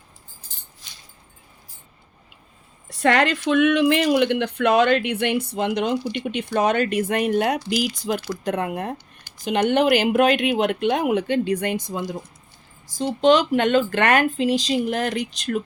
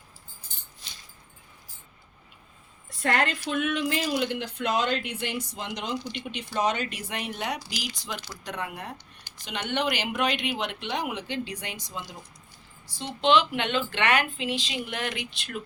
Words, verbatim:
சாரீ ஃபுல்லுமே உங்களுக்கு இந்த ஃப்ளாரல் டிசைன்ஸ் வந்துடும். குட்டி குட்டி ஃப்ளாரல் டிசைனில் பீட்ஸ் ஒர்க் கொடுத்துட்றாங்க. ஸோ நல்ல ஒரு எம்ப்ராய்டரி ஒர்க்கில் உங்களுக்கு டிசைன்ஸ் வந்துடும். சூப்பர், நல்ல ஒரு கிராண்ட் ஃபினிஷிங்கில் ரிச் லுக்